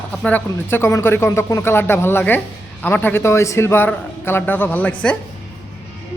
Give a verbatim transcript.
আপনারা নিশ্চয় কমেন্ট করি কোন তো কোন কালারটা ভালো লাগে। আমার থাকি তো ওই সিলভার কালারটা তো ভালো লাগছে।